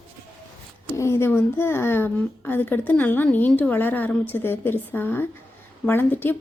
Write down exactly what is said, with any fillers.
இதை வந்து அதுக்கடுத்து நல்லா நீண்டு வளர ஆரம்பித்தது, பெருசாக வளர்ந்துட்டே